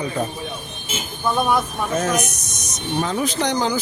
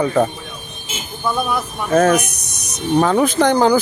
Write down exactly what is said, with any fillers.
মানুষ নাই, মানুষ